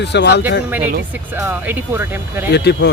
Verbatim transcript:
सवाल था, मैंने छियासी, चौरासी अटेम्प्ट करे। चौरासी